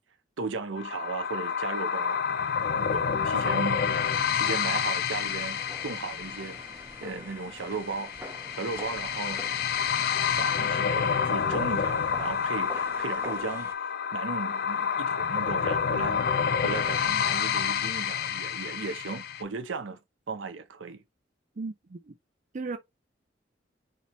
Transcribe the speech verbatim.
豆浆油条啊，或者加肉包，有提前提前买好的家里边冻好的一些呃那种小肉包，小肉包，然后早上起来自己蒸一下，然后配配点豆浆，买那种一桶的豆浆回来，回来在拿一个冰一下也也也行，我觉得这样的方法也可以。嗯，就是